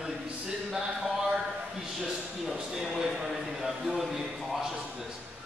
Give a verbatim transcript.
He's sitting back hard. He's just, you know, staying away from anything that I'm doing, being cautious of this.